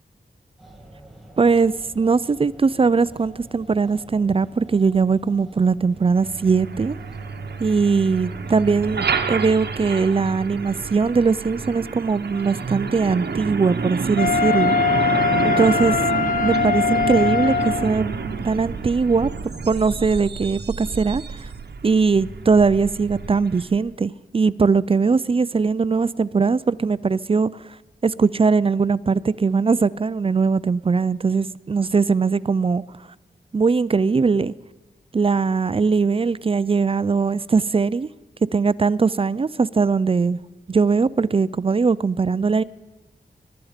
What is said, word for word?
Pues no sé si tú sabrás cuántas temporadas tendrá, porque yo ya voy como por la temporada siete. Y también eh, veo que la animación de Los Simpsons es como bastante antigua, por así decirlo. Entonces, me parece increíble que sea tan antigua, por, por no sé de qué época será, y todavía siga tan vigente. Y por lo que veo, sigue saliendo nuevas temporadas porque me pareció escuchar en alguna parte que van a sacar una nueva temporada. Entonces, no sé, se me hace como muy increíble la, el nivel que ha llegado esta serie, que tenga tantos años hasta donde yo veo, porque como digo, comparándola